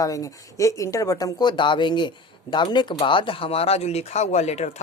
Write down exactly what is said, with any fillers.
दाबेंगे, ये inter button को दाबेंगे। दाबने के बाद हमारा जो लिखा हुआ लेटर था